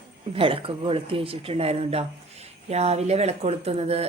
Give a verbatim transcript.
വിളക്കൊക്കെ കൊളുത്തി വെച്ചിട്ടുണ്ടായിരുന്നു കേട്ടോ. രാവിലെ വിളക്ക് കൊളുത്തുന്നത്